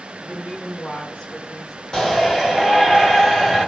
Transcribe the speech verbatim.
The reason why is for things